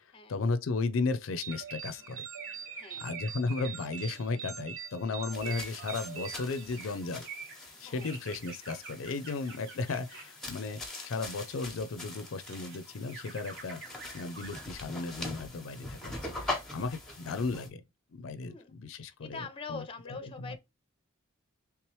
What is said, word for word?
হ্যাঁ, তখন হচ্ছে ওই দিনের ফ্রেশনেস টা কাজ করে। হ্যাঁ। আর যখন আমরা বাইরে সময় কাটাই, তখন আমার মনে হয় যে সারা বছরের যে জঞ্জাল, সেটির হ্যাঁ। ফ্রেশনেস কাজ করে। এই যে একটা মানে সারা বছর যতটুকু কষ্টের মধ্যে ছিলাম, সেটার একটা আ বিলুপ্তি সাধনের জন্য হয়তো বাইরে থাকা উচিত। আমাকে দারুণ লাগে বাইরে হুম। বিশেষ করে এটা আমরাও কোনো একটা আমরাও জায়গায় সবাই ঘোরা।